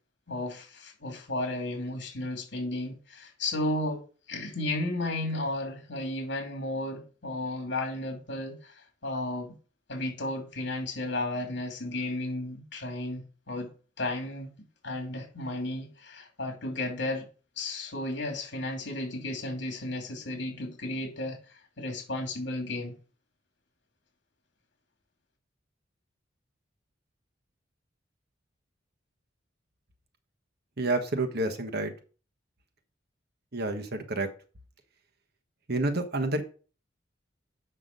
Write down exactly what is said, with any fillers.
of, of for uh, emotional spending. So young mind are uh, even more uh, vulnerable uh, without financial awareness. Gaming drain uh, time and money uh, together. So yes, financial education is necessary to create a responsible game. Yeah, absolutely. I think right. Yeah, you said correct. You know, the another